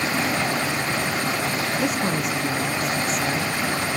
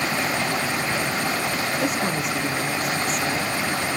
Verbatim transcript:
This one is the United States.